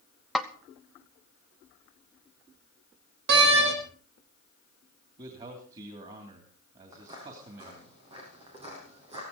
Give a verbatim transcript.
Good health to your honor, as is customary.